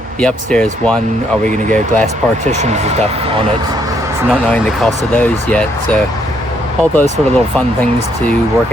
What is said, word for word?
The upstairs one, are we going to go glass partitions and stuff on it? So not knowing the cost of those yet. So all those sort of little fun things to work